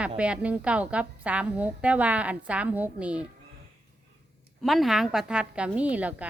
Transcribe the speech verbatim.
แปดหนึ่งเก้ากับสามหกแต่ว่าอันสามหกนี่มันหางประทัดกับมีแล้วก็